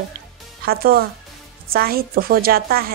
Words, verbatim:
हाथों उत्साहित हो जाता है।